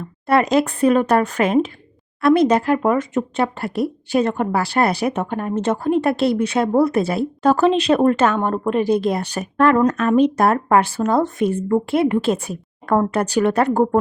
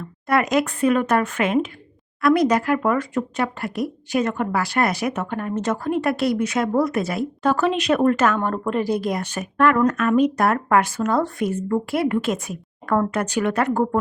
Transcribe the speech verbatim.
তার এক্স ছিল তার ফ্রেন্ড। আমি দেখার পর চুপচাপ থাকি। সে যখন বাসায় আসে তখন আমি যখনই তাকে এই বিষয়ে বলতে যাই তখনই সে উল্টা আমার উপরে রেগে আসে, কারণ আমি তার পার্সোনাল ফেসবুকে ঢুকেছি। অ্যাকাউন্টটা ছিল তার গোপন